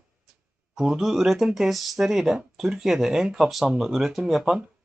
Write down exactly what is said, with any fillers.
Kurduğu üretim tesisleriyle Türkiye'de en kapsamlı üretim yapan